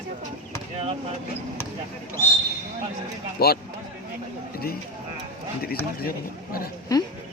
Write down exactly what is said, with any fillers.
Bot. Jadi nanti di sini kerja apa? Ada? Hmm?